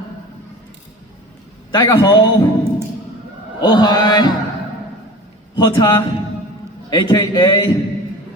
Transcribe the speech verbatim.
大家好，我係 Hotta，A K A